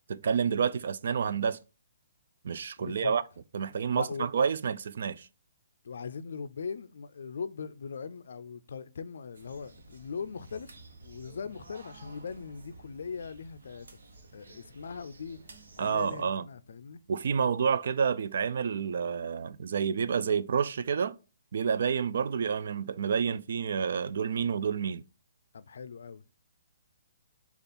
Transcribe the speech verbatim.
تتكلم دلوقتي في اسنان وهندسه، مش كليه بالظبط. واحده، فمحتاجين لا مصنع و... كويس ما يكسفناش. وعايزين روبين، روب بنوعين او طريقتين، م- اللي هو لون مختلف وديزاين مختلف عشان يبان ان دي كلية ليها تا- تا- اسمها، ودي كلية اه، ليها اه. اسمها، فاهمني؟ وفي موضوع كده بيتعمل، آه، زي بيبقى زي بروش كده، بيبقى باين برضو، بيبقى من- مبين فيه آه، دول مين ودول مين. طب حلو قوي.